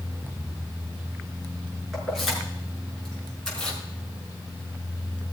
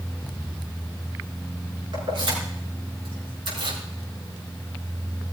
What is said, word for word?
(no speech)